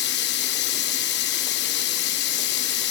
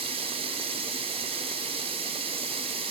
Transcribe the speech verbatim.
(no speech)